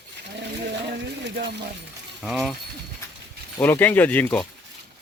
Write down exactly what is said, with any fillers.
હા ઓલો ક્યાં ગયો જીનકો?